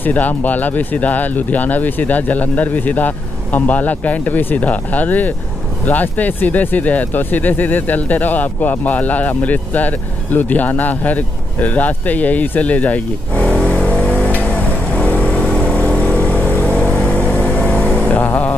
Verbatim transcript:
सीधा, अम्बाला भी सीधा है, लुधियाना भी सीधा, जलंधर भी सीधा, अम्बाला कैंट भी सीधा, हर रास्ते सीधे सीधे हैं। तो सीधे सीधे चलते रहो, आपको अम्बाला, अमृतसर, लुधियाना हर रास्ते यही से ले जाएगी। यहाँ